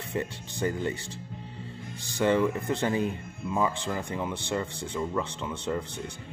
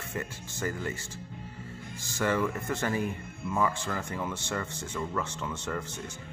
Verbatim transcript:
fit, to say the least. So if there's any marks or anything on the surfaces or rust on the surfaces,